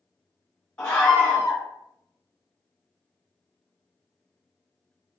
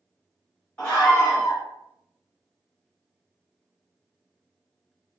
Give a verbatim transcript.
(no speech)